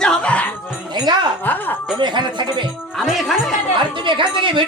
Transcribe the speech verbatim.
হবে এঙ্গা তুমি এখানে থাকবে আমি এখানে আর তুমি এখান থেকে